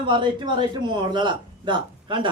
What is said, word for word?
variety variety മോഡലുകളാ ഇതാ കണ്ട